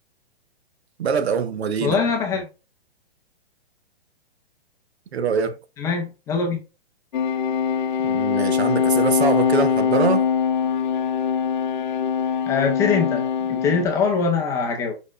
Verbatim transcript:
بلد او والله مدينة؟ انا بحب. ايه رأيك؟ تمام يلا بينا. ماشي، عندك أسئلة صعبة كده محضرها؟ آه، ابتدي انت ابتدي انت الاول وانا هجاوب.